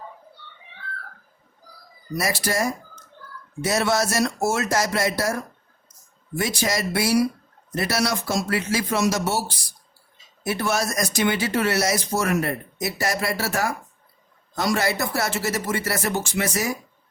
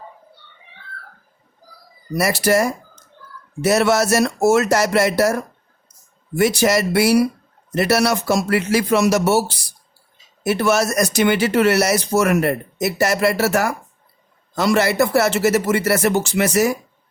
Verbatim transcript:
Next है, there was an old typewriter which had been written off completely from the books. It was estimated to realize four hundred. एक typewriter था, हम right of करा चुके थे पूरी तरह से बुक्स में से,